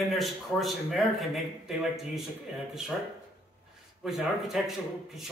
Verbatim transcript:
And there's, of course, in America, they, they like to use a, uh, construct, with architectural construction.